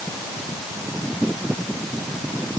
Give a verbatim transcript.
(no speech)